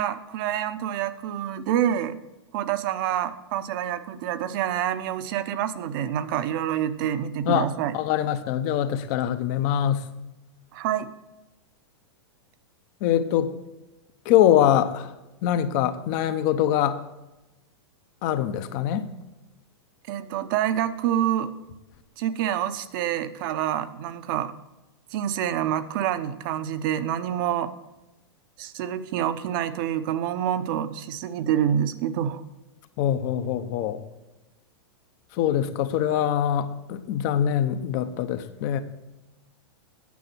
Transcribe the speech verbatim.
クライアント役で、幸田さんがカウンセラー役で、私が悩みを打ち明けますので、なんかいろいろ言ってみてくださあ、い。わかりました。では私から始めます。はい。えっと、今日は何か悩み事があるんですかね。えっと、大学受験落ちてから、なんか人生が真っ暗に感じて、何もする気が起きないというか、悶々としすぎてるんですけど、ほうほうほうほう。そうですか。それは残念だったですね。